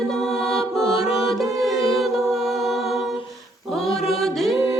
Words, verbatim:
породила, породила.